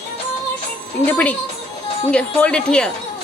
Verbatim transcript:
இங்கே பிடி, இங்கே ஹோல்ட் இட் ஹியர்.